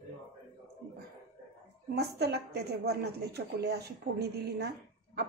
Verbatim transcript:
मस्त लागते ते वरणातले चकुले अशी फोडणी दिली ना